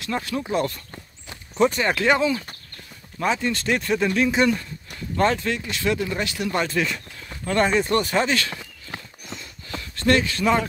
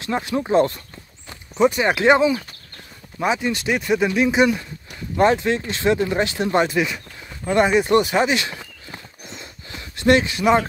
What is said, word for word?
Knack-Schnucklauf. Kurze Erklärung. Martin steht für den linken Waldweg, ich für den rechten Waldweg. Und dann geht's los. Fertig. Schnick, Schnack.